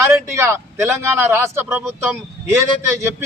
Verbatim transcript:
గ్యారెంటీగా తెలంగాణ రాష్ట్ర ప్రభుత్వం ఏదైతే చెప్పి